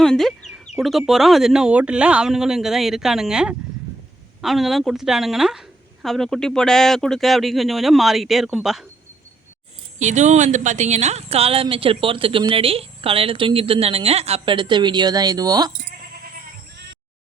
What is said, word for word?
வந்து கொடுக்க போகிறோம். அது இன்னும் ஓட்டல, அவனுங்களும் இங்கே தான் இருக்கானுங்க. அவனுங்கெல்லாம் கொடுத்துட்டானுங்கன்னா அப்புறம் குட்டி போட கொடுக்க அப்படி கொஞ்சம் கொஞ்சம் மாறிக்கிட்டே இருக்கும்ப்பா. இதுவும் வந்து பார்த்திங்கன்னா காளை மேய்ச்சல் போகிறதுக்கு முன்னாடி காலையில் தூங்கிட்டு இருந்தானுங்க, அப்போ எடுத்த வீடியோ தான் இதுவும்.